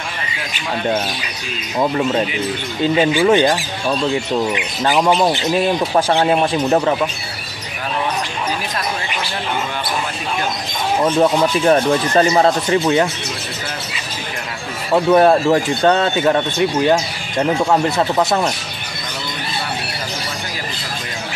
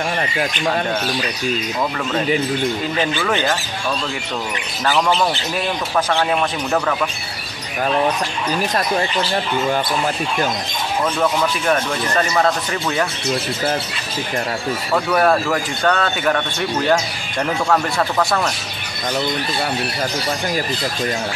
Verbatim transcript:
Ada, cuma ada. Belum ready. Oh, belum ready. Inden dulu. Inden dulu ya. Oh, begitu. Nah, ngomong-ngomong, ini untuk pasangan yang masih muda berapa? Kalau ini satu ekornya dua koma tiga, Mas. Oh, dua koma tiga, dua juta lima ratus ribu ya. dua juta tiga ratus. Oh, dua juta tiga ratus ribu ya. Dan untuk ambil satu pasang, Mas? Kalau untuk ambil satu pasang ya bisa goyang.